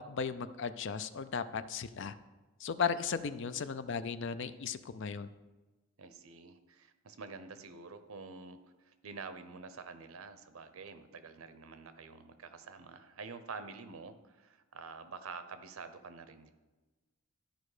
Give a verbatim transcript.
ba yung mag-adjust or dapat sila? So, parang isa din yun sa mga bagay na naiisip ko ngayon. I see. Mas maganda siguro kung linawin mo na sa kanila, sabagay matagal na rin naman na kayong magkakasama. Ay yung family mo, ah, baka kabisado ka na rin